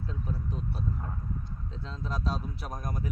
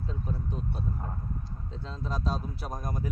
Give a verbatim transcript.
क्विंटलपर्यंत उत्पादन काढतात. त्याच्यानंतर आता तुमच्या भागामध्ये